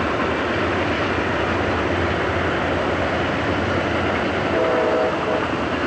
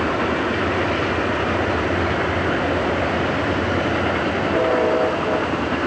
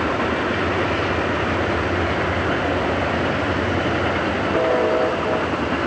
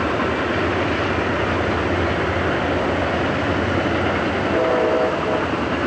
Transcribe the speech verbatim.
(no speech)